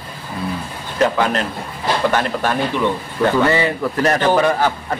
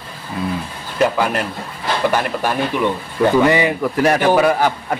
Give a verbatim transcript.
hmm. sudah panen. Petani-petani itu loh. Kudune kudune ada per, ada